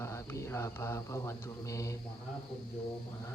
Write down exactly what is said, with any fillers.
อภิราภาภวันตุเมมหาปุญโญมหา